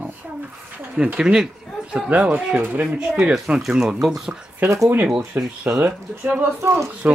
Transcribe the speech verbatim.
Блин, темнеет, да, вообще, время четыре, а все равно темно. Было бы... Вчера такого не было, четыре часа, да? Да вчера было солнце.